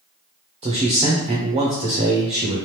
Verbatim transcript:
So she sent at once to say she would